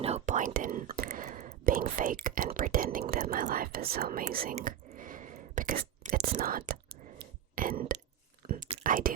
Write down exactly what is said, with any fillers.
no point in being fake and pretending that my life is so amazing, because it's not. And I do